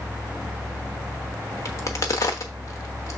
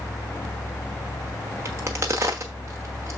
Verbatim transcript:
(no speech)